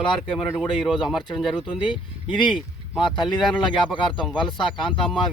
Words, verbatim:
Solar కెమెరాను కూడా ఈరోజు అమర్చడం జరుగుతుంది. ఇది మా తల్లిదండ్రుల జ్ఞాపకార్థం వలస కాంతమ్మ